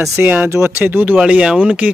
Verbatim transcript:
भैंसें हैं जो अच्छे दूध वाली हैं, उनकी